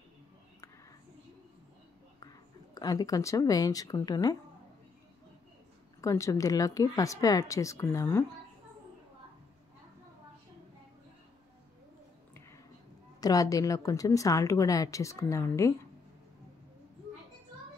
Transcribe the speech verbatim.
అది కొంచెం వేయించుకుంటూనే కొంచెం దీనిలోకి పసుపు యాడ్ చేసుకుందాము. తర్వాత దీనిలో కొంచెం సాల్ట్ కూడా యాడ్ చేసుకుందామండి.